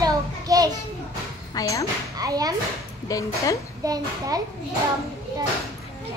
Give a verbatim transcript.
Lokesh. I am. I am. Dental. Dental doctor.